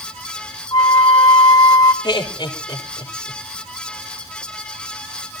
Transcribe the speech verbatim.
(no speech)